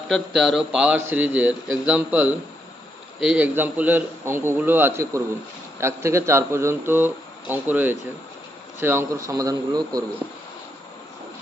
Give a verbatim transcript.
Chapter তেরো পাওয়ার সিরিজের example, এই এক্সাম্পলের অঙ্কগুলো আজকে করব। এক থেকে চার পর্যন্ত অঙ্ক রয়েছে, সেই অঙ্কর সমাধানগুলো করব।